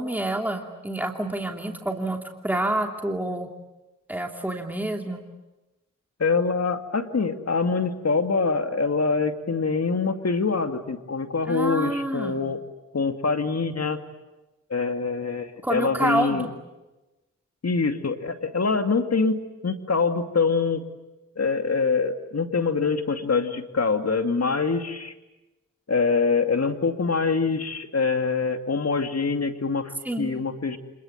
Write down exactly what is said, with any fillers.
come ela em acompanhamento com algum outro prato ou é a folha mesmo? Ela, assim, a maniçoba, ela é que nem uma feijoada, assim, tu come com arroz, Ah, com, com farinha, é, come o ela caldo. vem. Isso, é- ela não tem um um caldo tão. É, é, não tem uma grande quantidade de caldo, é mais. É, ela é um pouco mais é, homogênea que uma, que uma Sim. feijoada.